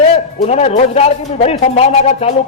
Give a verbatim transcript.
उन्होंने रोजगार की भी बड़ी संभावना का चालू